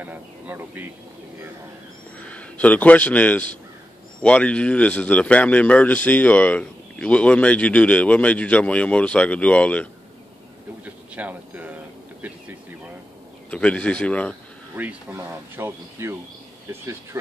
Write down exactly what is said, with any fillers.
Myrtle Beach. So the question is, why did you do this? Is it a family emergency, or what made you do this? What made you jump on your motorcycle and do all this? It was just a challenge to the fifty C C run. The fifty C C run? Reese from um, Chosen Few. It's his trip.